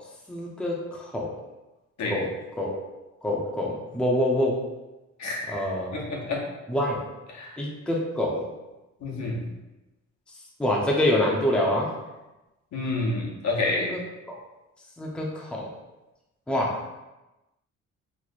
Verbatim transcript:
四个口，对，狗狗狗狗，喔喔喔，呃，Y，一个狗，嗯哼，哇，这个有难度了啊！嗯四，OK，个口，四个口，哇，